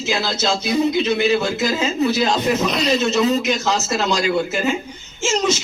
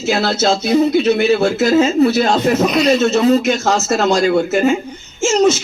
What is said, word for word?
कहना चाहती हूँ कि जो मेरे वर्कर हैं, मुझे आफे फख्र है जो जम्मू के खासकर हमारे वर्कर हैं, इन मुश्किल